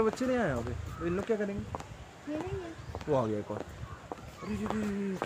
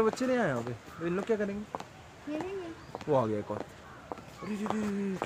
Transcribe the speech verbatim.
बच्चे नहीं आए यहाँ पे, इन लोग क्या करेंगे? वो आ गया एक और।